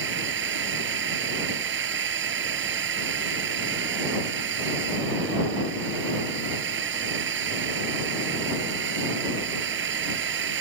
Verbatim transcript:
(no speech)